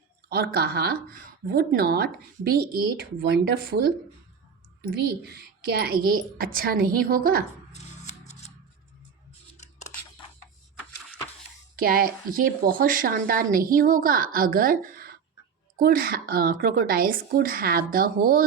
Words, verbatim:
और कहा, would not be it wonderful we, क्या ये अच्छा नहीं होगा, क्या ये बहुत शानदार नहीं होगा अगर could crocodiles could have the whole